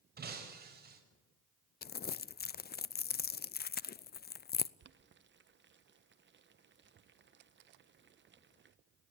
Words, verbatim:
(no speech)